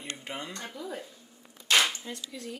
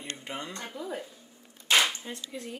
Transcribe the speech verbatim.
You've done? I blew it. And it's because you